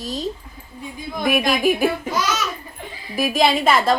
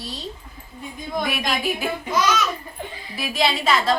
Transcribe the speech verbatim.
दीदी दीदी दीदी दीदी आणि दादा